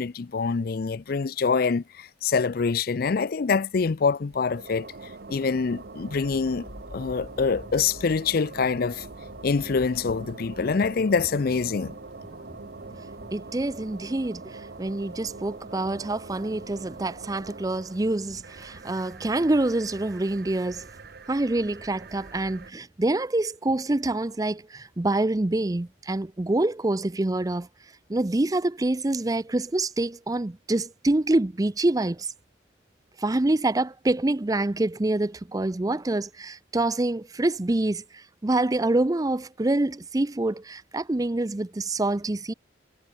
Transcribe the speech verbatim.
community bonding, it brings joy and celebration. And I think that's the important part of it, even bringing a, a, a spiritual kind of influence over the people. And I think that's amazing. It is indeed. When you just spoke about how funny it is that Santa Claus uses uh, kangaroos instead of reindeers, I really cracked up. And there are these coastal towns like Byron Bay and Gold Coast, if you heard of. You know, these are the places where Christmas takes on distinctly beachy vibes. Families set up picnic blankets near the turquoise waters, tossing frisbees, while the aroma of grilled seafood that mingles with the salty sea